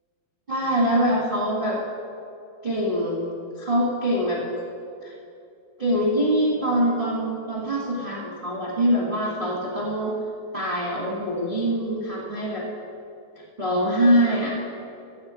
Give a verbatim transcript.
ใช่แล้วแบบเขาแบบเก่งเขาเก่งแบบเก่งยิ่งยิ่งตอนตอนตอนภาคสุดท้ายของเขาอะที่แบบว่าเขาจะต้องตายอะโอ้โหยิ่งทำให้แบบร้องไห้อะ